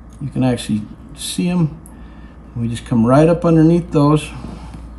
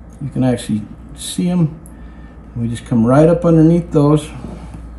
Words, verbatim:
You can actually see them. We just come right up underneath those.